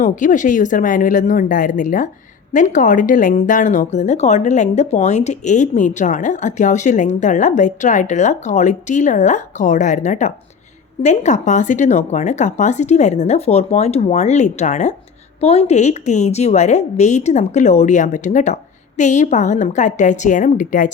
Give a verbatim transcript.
നോക്കി, പക്ഷേ യൂസർ മാനുവലൊന്നും ഉണ്ടായിരുന്നില്ല. ദെൻ കോഡിൻ്റെ ലെങ്താണ് നോക്കുന്നത്. കോഡിൻ്റെ ലെങ്ത് പോയിൻറ്റ് എയ്റ്റ് മീറ്റർ ആണ്. അത്യാവശ്യം ലെങ്തുള്ള ബെറ്റർ ആയിട്ടുള്ള ക്വാളിറ്റിയിലുള്ള കോഡായിരുന്നു കേട്ടോ. ദെൻ കപ്പാസിറ്റി നോക്കുവാണ്. കപ്പാസിറ്റി വരുന്നത് ഫോർ പോയിൻറ്റ് വൺ ലിറ്റർ ആണ്. പോയിൻറ്റ് എയ്റ്റ് കെ ജി വരെ വെയിറ്റ് നമുക്ക് ലോഡ് ചെയ്യാൻ പറ്റും കേട്ടോ. ഇത് ഈ ഭാഗം നമുക്ക് അറ്റാച്ച് ചെയ്യാനും ഡിറ്റാച്ച്